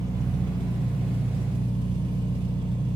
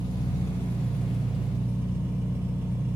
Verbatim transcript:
(no speech)